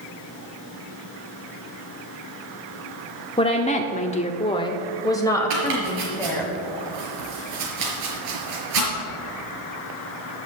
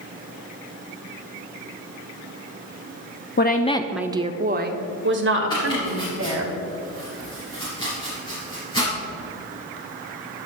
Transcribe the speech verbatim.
What I meant, my dear boy, was not a permanent affair.